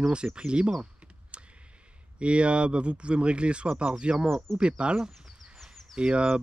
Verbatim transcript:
Sinon c'est prix libre. Et euh, bah, vous pouvez me régler soit par virement ou PayPal. Et euh,